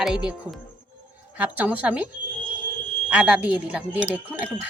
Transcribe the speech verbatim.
আর এই দেখুন হাফ চামচ আমি আদা দিয়ে দিলাম, দিয়ে দেখুন একটু